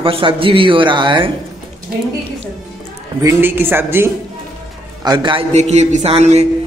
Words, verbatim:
बस सब्जी भी हो रहा है, भिंडी की सब्जी भिंडी की सब्जी और गाय देखिए पिसान में